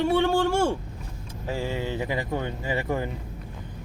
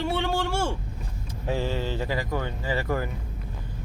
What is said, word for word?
Ilmu, ilmu, ilmu. Eh, jangan lakon, jangan lakon.